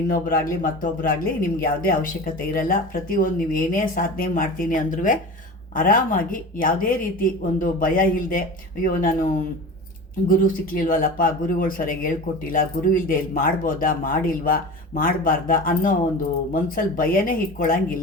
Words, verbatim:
ಇನ್ನೊಬ್ಬರಾಗಲಿ ಮತ್ತೊಬ್ಬರಾಗಲಿ ನಿಮ್ಗೆ ಯಾವುದೇ ಅವಶ್ಯಕತೆ ಇರಲ್ಲ. ಪ್ರತಿಯೊಂದು ನೀವು ಏನೇ ಸಾಧನೆ ಮಾಡ್ತೀನಿ ಅಂದ್ರೂ ಆರಾಮಾಗಿ ಯಾವುದೇ ರೀತಿ ಒಂದು ಭಯ ಇಲ್ಲದೆ, ಅಯ್ಯೋ ನಾನು ಗುರು ಸಿಕ್ಕಲಿಲ್ವಲ್ಲಪ್ಪ, ಗುರುಗಳು ಸರಿಯಾಗಿ ಹೇಳ್ಕೊಟ್ಟಿಲ್ಲ, ಗುರು ಇಲ್ಲದೆ ಇಲ್ಲಿ ಮಾಡ್ಬೋದಾ ಮಾಡಿಲ್ವಾ ಮಾಡಬಾರ್ದಾ ಅನ್ನೋ ಒಂದು ಮನ್ಸಲ್ಲಿ ಭಯನೇ ಇಟ್ಕೊಳ್ಳೋಂಗಿಲ್ಲ.